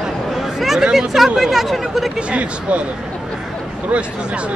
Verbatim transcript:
Ще до кінця, бо інакше не буде кишені. Їх спали. Трошки не